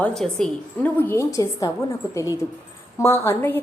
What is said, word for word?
call చేసి నువ్వు ఏం చేస్తావో నాకు తెలీదు, మా అన్నయ్య